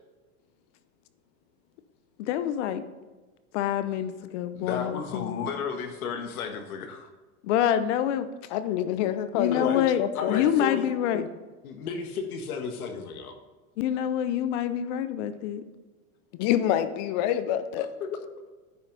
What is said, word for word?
That was like five minutes ago. That was literally thirty seconds ago. But I know it. I didn't even hear her call you. You know what? You might be right. Maybe fifty-seven seconds ago. You know what? You might be right about that. You might be right about that.